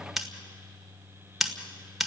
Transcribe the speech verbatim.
(no speech)